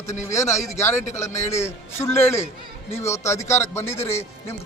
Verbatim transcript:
ನೀವೇನು ಐದು ಗ್ಯಾರಂಟಿಗಳನ್ನು ಹೇಳಿ ಸುಳ್ಳು ಹೇಳಿ ನೀವು ಇವತ್ತು ಅಧಿಕಾರಕ್ಕೆ ಬಂದಿದ್ದೀರಿ. ನಿಮ್ಗೆ